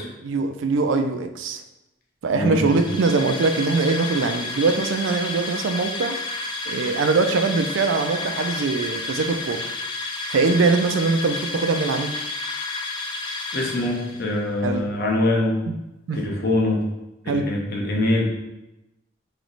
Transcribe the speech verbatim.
يو في اليو اي يو اكس. فاحنا شغلتنا زي ما قلت لك ان احنا ايه ناخد يعني دلوقتي مثلا احنا هنعمل دلوقتي مثلا موقع إيه انا دلوقتي شغال بالفعل على موقع حجز تذاكر كوره. فايه البيانات مثلا اللي انت المفروض تاخدها من العميل؟ اسمه آه عنوانه تليفونه الايميل